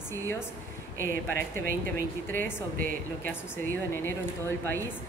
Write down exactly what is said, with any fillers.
homicidios eh, para este veinte veintitrés sobre lo que ha sucedido en enero en todo el país.